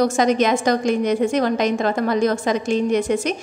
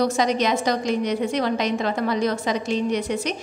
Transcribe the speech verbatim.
ఒకసారి gas stove clean చేసేసి వంట అయిన తర్వాత మళ్ళీ ఒకసారి క్లీన్ చేసేసి